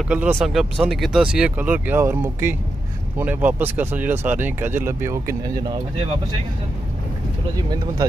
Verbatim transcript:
colour अस पसंद किया सी, colour गया और मुक्की हूँ वापस कर जो सारे कैज लभे वो किन्ने जनाब वापस चलो जी मेहनत